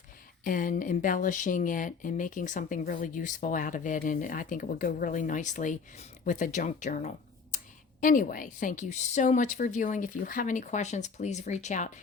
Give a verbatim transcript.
and embellishing it and making something really useful out of it. And I think it would go really nicely with a junk journal. Anyway, thank you so much for viewing. If you have any questions, please reach out.